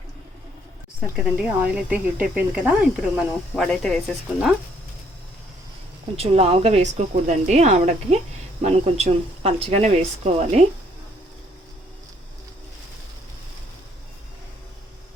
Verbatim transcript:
చూస్తారు కదండి, ఆయిల్ అయితే హీట్ అయిపోయింది కదా. ఇప్పుడు మనం వడైతే వేసేసుకుందాం. కొంచెం లావుగా వేసుకోకూడదండి, ఆవిడకి మనం కొంచెం పలుచగానే వేసుకోవాలి.